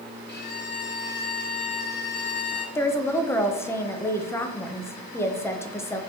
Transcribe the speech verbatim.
"There is a little girl staying at Lady Throckmorton's," he had said to Priscilla.